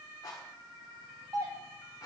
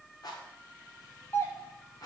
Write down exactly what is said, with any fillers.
(no speech)